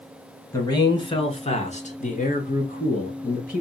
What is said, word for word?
The rain fell fast, the air grew cool, and the people